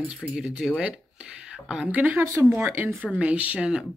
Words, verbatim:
for you to do it. I'm going to have some more information